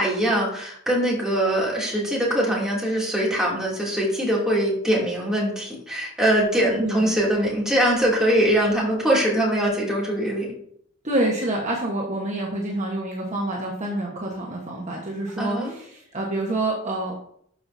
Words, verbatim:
一样，跟那个实际的课堂一样，就是随堂的，就随机的会点名问题，呃，点同学的名，这样就可以让他们迫使他们要集中注意力。对，是的，而且我我们也会经常用一个方法叫翻转课堂的方法，就是说，嗯哼。呃，比如说，呃